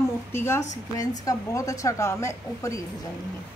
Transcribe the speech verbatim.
मोती का सीक्वेंस का बहुत अच्छा काम है, ऊपर ये डिजाइन है।